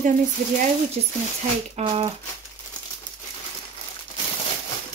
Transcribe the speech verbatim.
On this video, we're just going to take our